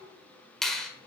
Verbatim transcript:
(no speech)